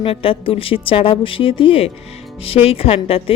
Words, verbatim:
একটা তুলসীর চারা বসিয়ে দিয়ে সেইখানটাতে